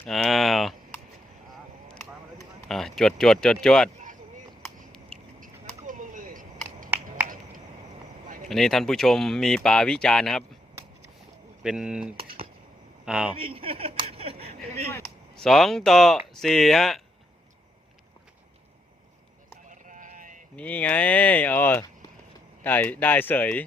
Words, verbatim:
อ้าวอ่าจวดจวดจวดจวดอันนี้ท่านผู้ชมมีปลาวิจารณ์นะครับเป็นอ้าวสองต่อสี่ฮะนี่ไงอ๋อได้ได้เสย